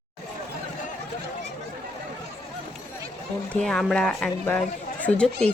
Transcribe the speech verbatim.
মধ্যে আমরা একবার সুযোগ পেয়েছি